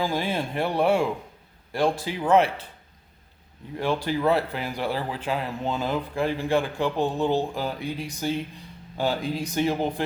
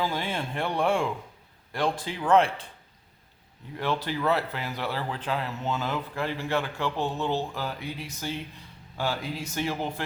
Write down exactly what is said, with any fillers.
On the end, hello, L T Wright. You L T Wright fans out there, which I am one of. I even got a couple of little uh, E D C, uh, E D C-able